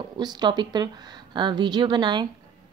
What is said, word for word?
उस टॉपिक पर वीडियो बनाएं।